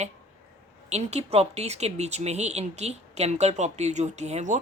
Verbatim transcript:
इनकी प्रॉपर्टीज़ के बीच में ही इनकी केमिकल प्रॉपर्टीज़ जो होती हैं वो